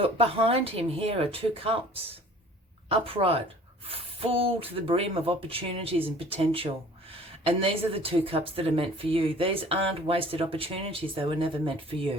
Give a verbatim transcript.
But behind him here are two cups, upright, full to the brim of opportunities and potential. And these are the two cups that are meant for you. These aren't wasted opportunities. They were never meant for you.